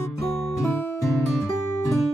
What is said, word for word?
(no speech)